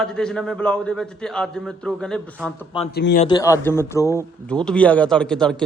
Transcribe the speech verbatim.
ਅੱਜ ਦੇ ਇਸ ਨਵੇਂ ਬਲੌਗ ਦੇ ਵਿੱਚ। ਤੇ ਅੱਜ ਮਿੱਤਰੋ ਕਹਿੰਦੇ ਬਸੰਤ ਪੰਚਮੀ ਆ ਤੇ ਅੱਜ ਮਿੱਤਰੋ ਜੋਤ ਵੀ ਆ ਗਿਆ ਤੜਕੇ ਤੜਕੇ